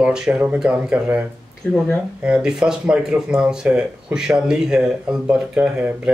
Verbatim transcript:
और शहरों में काम कर रहा है। ठीक हो गया। द फर्स्ट माइक्रो फाइनेंस है, खुशहाली है, अलबरका है।